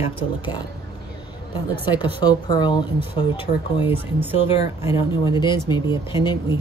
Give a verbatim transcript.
have to look at. That looks like a faux pearl and faux turquoise and silver. I don't know what it is, maybe a pendant. We